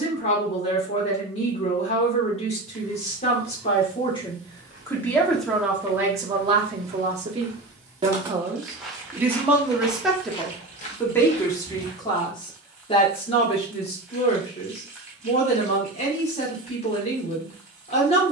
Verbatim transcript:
It is improbable, therefore, that a Negro, however reduced to his stumps by fortune, could be ever thrown off the legs of a laughing philosophy. Young fellows, it is among the respectable, the Baker Street class, that snobbishness flourishes, more than among any set of people in England. A number